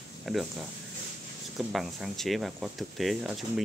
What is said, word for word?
đã được cấp bằng sáng chế và có thực tế đã chứng minh